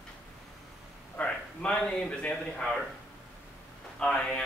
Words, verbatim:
All right, my name is Anthony Howard. I am